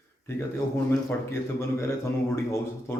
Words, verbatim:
ਠੀਕ ਹੈ। ਤੇ ਉਹ ਹੁਣ ਮੈਨੂੰ ਫੜ ਕੇ ਇੱਥੇ ਮੈਨੂੰ ਕਹਿ ਰਿਹਾ ਤੁਹਾਨੂੰ ਬੋਰਡਿੰਗ ਹਾਊਸ